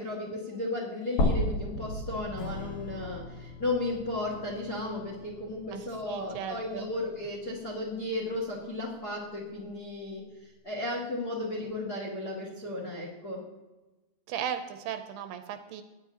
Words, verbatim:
Trovi questi due quadri delle lire, quindi un po' stona, ma non, non mi importa, diciamo, perché comunque Ma sì, so, so il certo. lavoro che c'è stato dietro, so chi l'ha fatto e quindi è è anche un modo per ricordare quella persona, ecco. Certo, certo, no, ma infatti